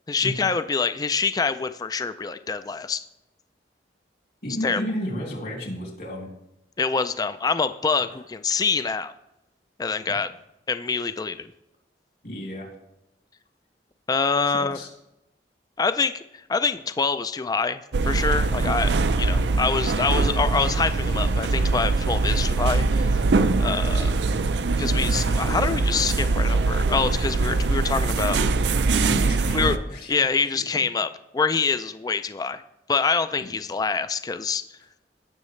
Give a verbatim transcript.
His Shikai would be like his Shikai would for sure be like dead last. It's even, terrible. Even his resurrection was dumb. It was dumb. I'm a bug who can see now, and then got immediately deleted. Yeah. Uh, I think I think twelve was too high for sure. Like I, you know, I was I was I was hyping him up. I think twelve is too high. Uh, because we, how did we just skip right over? Oh, it's because we were we were talking about we were yeah. He just came up. Where he is is way too high. But I don't think he's last because